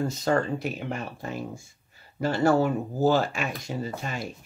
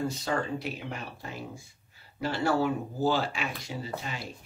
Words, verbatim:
uncertainty about things, not knowing what action to take.